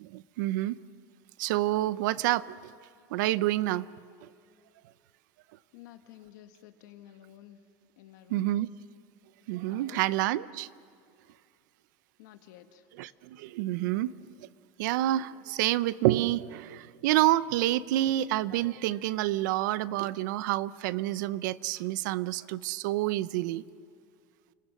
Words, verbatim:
Mm-hmm. So, what's up? What are you doing now? Nothing, just sitting alone in my room. Mm-hmm. Mm-hmm. Had lunch? Not yet. Mm-hmm. Yeah, same with me. You know, lately I've been thinking a lot about, you know, how feminism gets misunderstood so easily.